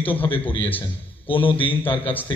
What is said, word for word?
ভাবে পড়িয়েছেন, কোনো দিন তার কাছ থেকে